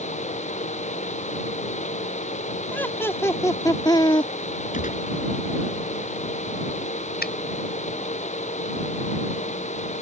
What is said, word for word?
(no speech)